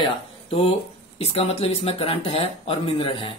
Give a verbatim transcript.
तो इसका मतलब इसमें करंट है और मिनरल है।